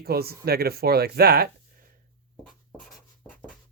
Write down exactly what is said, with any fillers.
equals negative four like that.